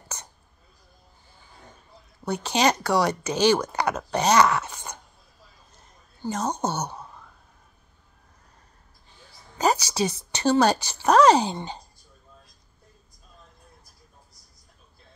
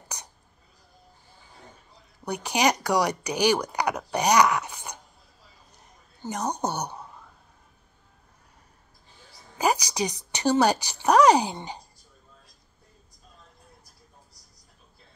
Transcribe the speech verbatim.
We can't go a day without a bath. No. That's just too much fun.